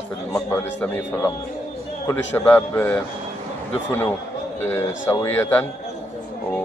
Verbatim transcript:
في المقبرة الإسلامية في الرمل. كل الشباب دفنوا سوية